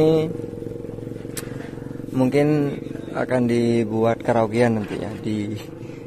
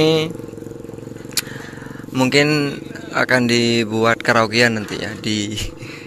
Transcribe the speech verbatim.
Ini mungkin akan dibuat karaokean nanti ya di